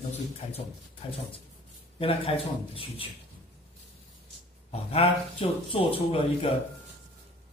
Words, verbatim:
都是开创开创者，因为他开创你的需求。啊，他就做出了一个